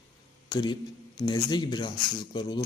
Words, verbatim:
grip, nezle gibi rahatsızlıklar olur.